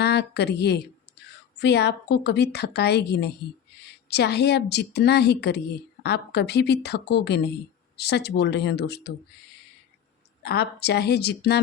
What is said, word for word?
ना करिए वे आपको कभी थकाएगी नहीं। चाहे आप जितना ही करिए आप कभी भी थकोगे नहीं। सच बोल रही हूँ दोस्तों, आप चाहे जितना